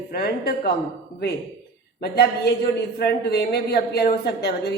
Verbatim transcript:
different कम वे, मतलब ये जो डिफरेंट वे में भी अपीयर हो सकता है, मतलब